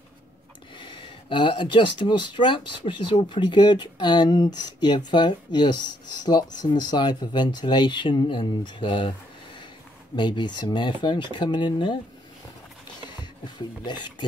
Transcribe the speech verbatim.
Uh, adjustable straps, which is all pretty good, and yeah, for, yes, slots on the side for ventilation, and uh, maybe some earphones coming in there. If we lift